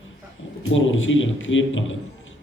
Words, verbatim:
போகிற ஒரு ஃபீல் எனக்கு க்ரியேட் பண்ணல.